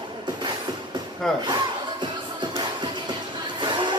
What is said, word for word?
হ্যাঁ